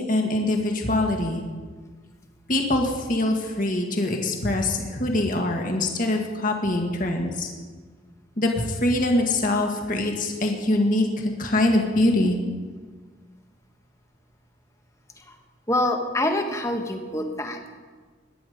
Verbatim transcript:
and individuality. People feel free to express who they are instead of copying trends. The freedom itself creates a unique kind of beauty. Well, I like how you put that.